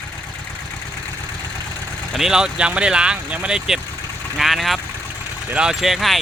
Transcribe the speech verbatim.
ตอนนี้เรายังไม่ได้ล้างยังไม่ได้เก็บงานนะครับเดี๋ยวเราเช็คให้